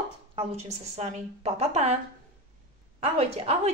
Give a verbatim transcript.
a lúčim sa s vami. Pa, pa, pa. Ahojte, ahojte.